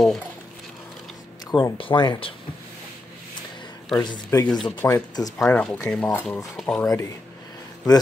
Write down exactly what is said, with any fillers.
grown plant, or it's as big as the plant that this pineapple came off of already.